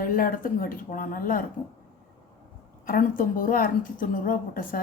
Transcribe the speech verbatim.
எல்லா இடத்துக்கும் கட்டிட்டு போகலாம், நல்லாயிருக்கும். அறநூற்றம்பது ரூபா அறநூற்றி தொண்ணூறுரூவா போட்ட சாரி.